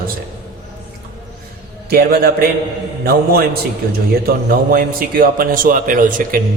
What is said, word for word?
થશે. ત્યારબાદ આપણે નવમો એમસીક્યુ જોઈએ તો નવમો એમસીક્યુ આપણને શું આપેલો છે કે